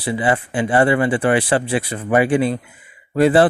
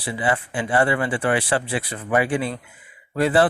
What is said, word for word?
and, and other mandatory subjects of bargaining without